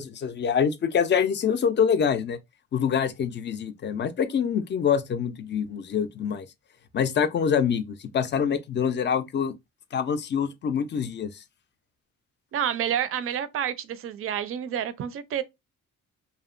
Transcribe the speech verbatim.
essas viagens, porque as viagens em si não são tão legais, né? Os lugares que a gente visita, é mais para quem, quem gosta muito de museu e tudo mais. Mas estar com os amigos e passar no McDonald's era algo que eu ficava ansioso por muitos dias. Não, a melhor, a melhor parte dessas viagens era com certeza